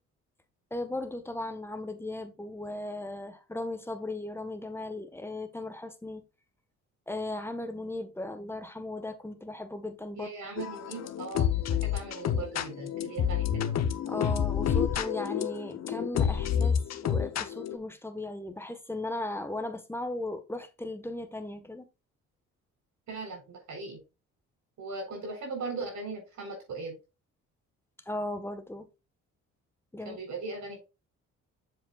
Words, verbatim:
آه، برضو طبعا عمرو دياب ورامي صبري، رامي جمال، آه، تامر حسني، آه، عامر منيب الله يرحمه، ده كنت بحبه جدا برضو. إيه، عامر منيب، اه كنت بحب عامر منيب برضه جدا، كان ليه اغاني حلوه. اه وصوته يعني كم احساس في صوته مش طبيعي، بحس ان انا وانا بسمعه رحت لدنيا تانية كده. فعلا ده حقيقي. وكنت بحب برضه اغاني محمد فؤاد. اه برضو كان جميل. بيبقى ليه اغاني